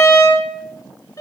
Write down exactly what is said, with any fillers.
(no speech)